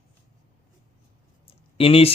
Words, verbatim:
Initial